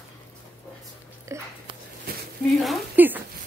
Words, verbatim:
మీరా